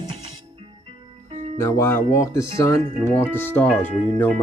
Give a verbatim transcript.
Now while I walk the sun and walk the stars, will you know my